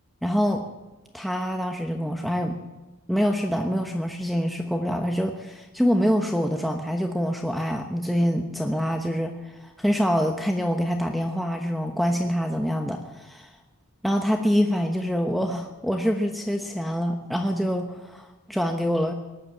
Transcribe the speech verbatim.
然后他当时就跟我说：“哎，没有事的，没有什么事情是过不了的。”就就我没有说我的状态，就跟我说：“哎呀，你最近怎么啦？就是很少看见我给他打电话，这种关心他怎么样的。”然后他第一反应就是我我是不是缺钱了，然后就转给我了